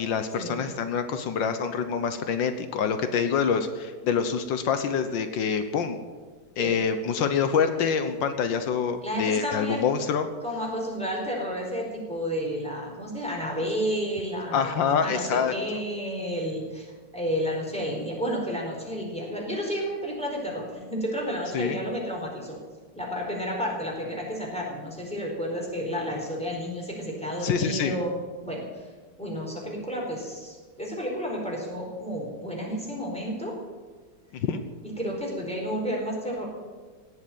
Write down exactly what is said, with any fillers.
y las personas están acostumbradas a un ritmo más frenético, a lo que te digo de los, de los sustos fáciles de que, ¡pum! Eh, un sonido fuerte, un pantallazo La gente de, de está muy algún ac- monstruo. como acostumbrada al terror ese tipo de la, ¿cómo se llama? Anabela, Ajá, exacto. Annabelle, el, eh, La Noche del Diablo. Bueno, que La Noche del Diablo. Yo no soy muy películas de terror. Yo creo que La Noche del Diablo me Sí, traumatizó. La pa- primera parte, la primera que sacaron. No sé si recuerdas que la, la historia del niño ese que se queda sí, sí, sí. dormido. Bueno, uy, no, esa película, pues, esa película me pareció como buena en ese momento Ujú. y creo que después de ahí no volví a ver más terror.